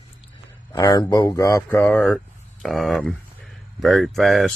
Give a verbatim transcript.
Iron Bowl golf cart, um, very fast.